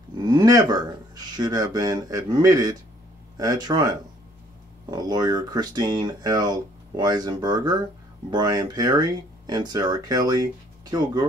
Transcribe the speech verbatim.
never should have been admitted at trial. Lawyer Christine L. Weisenberger, Brian Perry, and Sarah Kelly Kilgore